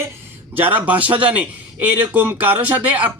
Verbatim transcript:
যারা ভাষা জানে এরকম কারো সাথে